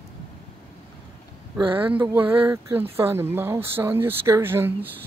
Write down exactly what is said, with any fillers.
Ran to work and found a mouse on your excursions.